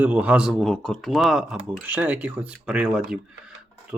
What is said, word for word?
газового котла або ще якихось приладів,